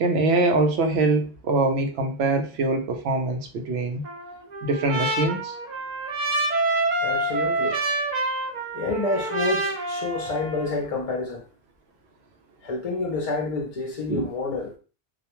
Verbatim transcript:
Can A I also help uh, me compare fuel performance between different machines? Absolutely. A I dashboards show side by side comparison, helping you decide which J C B model